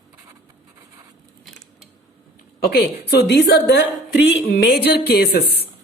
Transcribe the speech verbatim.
Okay, so these are the three major cases.